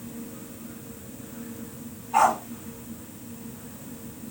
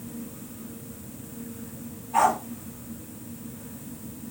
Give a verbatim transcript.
(no speech)